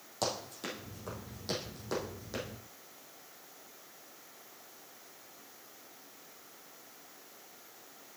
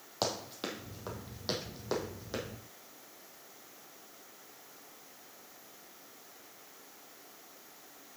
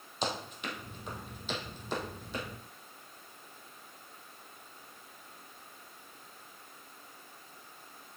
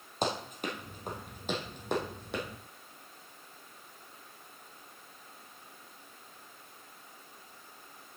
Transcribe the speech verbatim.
(no speech)